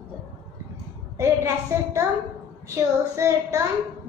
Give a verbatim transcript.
ഒരു ഡ്രസ്സ് കിട്ടും, ഷൂസ് കിട്ടും,